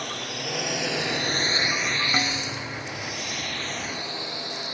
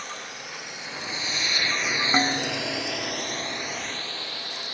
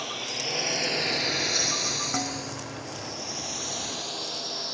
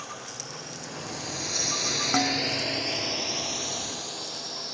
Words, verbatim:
(no speech)